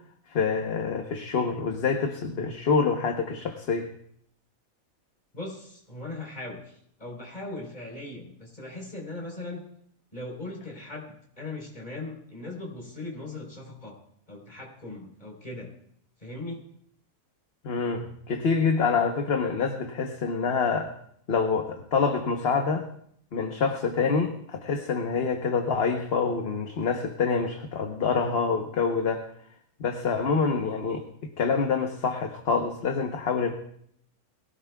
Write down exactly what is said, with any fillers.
في في الشغل، وإزاي تفصل بين الشغل وحياتك الشخصية؟ بُص، هو أنا هاحاول أو باحاول فعليًا، بس باحس إن أنا مثلًا لو قُلت لحد أنا مش تمام، الناس بتبُص لي بنظرة شفقة أو تحكُّم أو كده، فاهمني؟ إمم، كتير جدًا على فكرة من الناس بتحس إنها لو طلبت مساعدة من شخص تاني، هتحس إن هي كده ضعيفة وإن الناس التانية مش هتقدّرها والجو ده، بس عمومًا يعني الكلام ده مش صح خالص، لازم تحاول